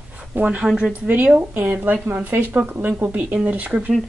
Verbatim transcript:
one hundredth video, and like him on Facebook. Link will be in the description.